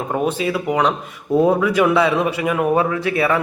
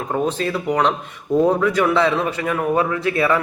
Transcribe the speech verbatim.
Cross ചെയ്ത് പോകണം. Over bridge ഉണ്ടായിരുന്നു, പക്ഷെ ഞാൻ ഓവർ ബ്രിഡ്ജ് കയറാൻ